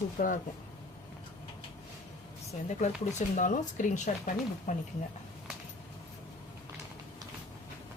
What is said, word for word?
சூப்பராக இருக்கும். ஸோ எந்த கலர் பிடிச்சிருந்தாலும் ஸ்க்ரீன்ஷாட் பண்ணி புக் பண்ணிக்கோங்க.